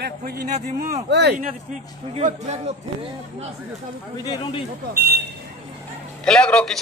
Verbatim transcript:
Kau ini nanti mu, kau ini nanti pergi, pergi, pergi, pergi, pergi,